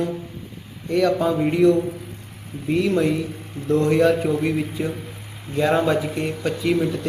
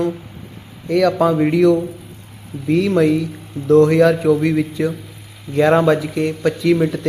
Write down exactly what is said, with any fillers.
ਇਹ ਆਪਾਂ ਵੀਡੀਓ ਵੀਹ ਮਈ ਦੋ ਹਜ਼ਾਰ ਚੌਵੀ ਵਿੱਚ ਗਿਆਰਾਂ ਵੱਜ ਕੇ ਪੱਚੀ ਮਿੰਟ